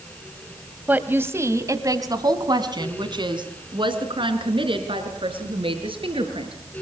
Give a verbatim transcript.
But you see, it begs the whole question, which is, was the crime committed by the person who made this fingerprint?